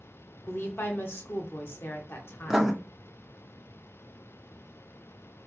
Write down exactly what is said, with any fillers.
believed by most schoolboys there at that time.